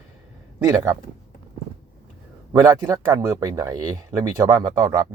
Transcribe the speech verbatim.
นี่แหละครับเวลาที่นักการเมืองไปไหนและมีชาวบ้านมาต้อนรับ